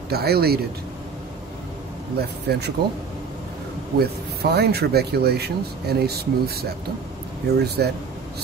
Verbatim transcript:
dilated left ventricle with fine trabeculations and a smooth septum. Here is that